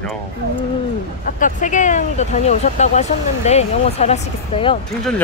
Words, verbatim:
음, 아까 세계여행도 다녀오셨다고 하셨는데 영어 잘하시겠어요? 생존